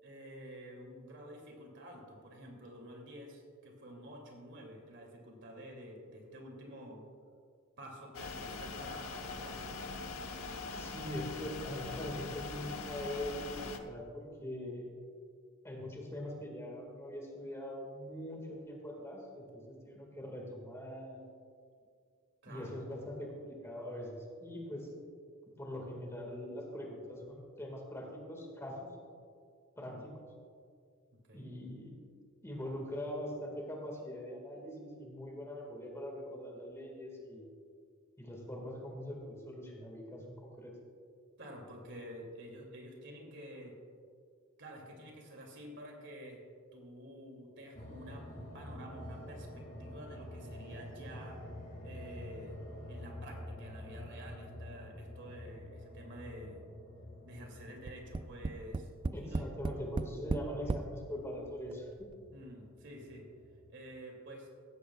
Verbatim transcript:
eh, un grado de dificultad alto, por ejemplo, de uno al diez que fue un ocho un nueve la dificultad de, de- de este último paso. Sí, es que a mí me parece que es un grado fundamental porque hay muchos temas que ya uno había estudiado mucho tiempo atrás, entonces tiene uno que retomar y eso es Claro, bastante complicado a veces. Y pues por lo general las preguntas son temas prácticos, casos prácticos ok. y involucra bastante capacidad de análisis y muy buena memoria para recordar las leyes y, y las formas como se puede solucionar el caso en concreto. Claro, porque ellos, ellos tienen que, claro, es que tiene que ser así para que tú tengas como una, un panorama, una perspectiva de lo que sería ya eh, en la práctica, en la vida real, esta- esto de, este tema de, de ejercer el derecho, pues, y no, Exactamente, por eso se llaman exámenes preparatorios. mm, sí, sí, Eh, pues